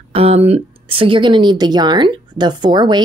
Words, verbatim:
Um, so you're going to need the yarn, the four-way